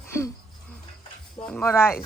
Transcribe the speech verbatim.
บ่ได้